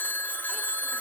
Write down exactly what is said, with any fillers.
(no speech)